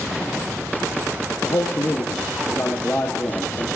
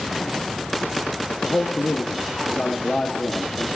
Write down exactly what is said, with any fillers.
Hopefully, it's on the glass one.